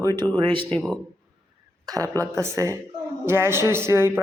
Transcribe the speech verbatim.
একটু রেস্ট নিব, খারাপ লাগতেছে। যাই শুয়েছি ওই